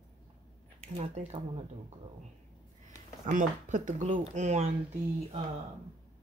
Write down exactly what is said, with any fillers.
And I think I want to do glue. I'm going to put the glue on the um,